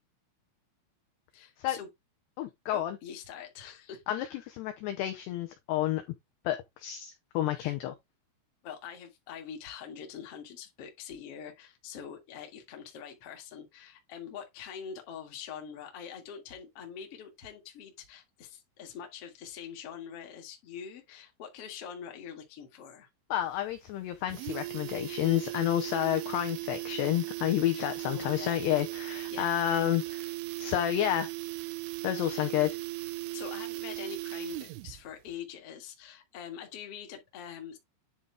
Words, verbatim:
So, so oh, go on. You start. I'm looking for some recommendations on books for my Kindle. Well, I have I read hundreds and hundreds of books a year, so uh, you've come to the right person. And um, what kind of genre? I, I don't tend, I maybe don't tend to read this, as much of the same genre as you. What kind of genre are you looking for? Well, I read some of your fantasy recommendations and also crime fiction. Oh, you read that sometimes, yeah. don't you? Yeah. Um, so yeah, those all sound good. So I haven't read any crime books for ages. Um, I do read um.